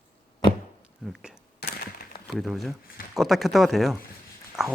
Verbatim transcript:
이렇게 불이 들어오죠? 껐다 켰다가 돼요.